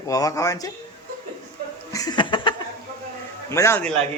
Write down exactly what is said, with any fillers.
પૌવા ખાવાની છે મજા આવતી લાગી